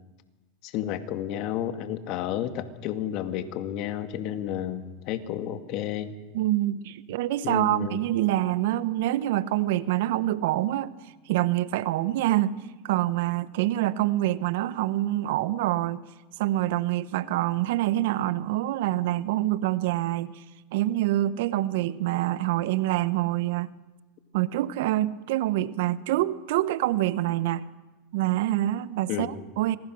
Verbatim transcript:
sinh hoạt cùng nhau, ăn ở, tập trung làm việc cùng nhau cho nên là thấy cũng ok. Ừm, kiểu, anh biết sao hông? Kiểu Ừm. như, đi làm á, nếu như mà công việc mà nó hổng được ổn á, thì đồng nghiệp phải ổn nha. Còn mà, kiểu như là, công việc mà nó hông ổn rồi, xong rồi đồng nghiệp mà còn thế này thế nọ nữa là làm cũng hổng được lâu dài. À, giống như cái công việc mà hồi em làm hồi, à, hồi trước, ơ, cái công việc mà trước trước cái công việc mà này nè, là á hả, bà sếp Ừm. của em